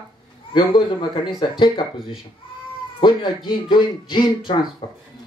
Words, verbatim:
viongozi wa makanisa take a position when you are doing gene transfer.